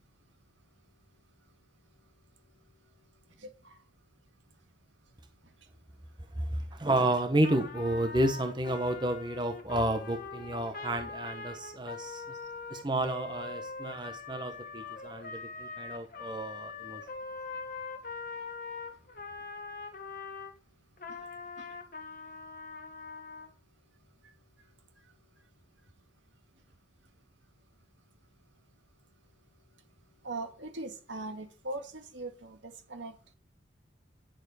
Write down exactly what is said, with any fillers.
Uh, me too. Oh, there's something about the weight of a book in your hand and the s- uh, s- small uh, sm- uh, smell of the pages and the different kind of uh, emotion. Uh, it is, and it forces you to disconnect